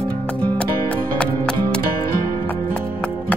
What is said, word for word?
(no speech)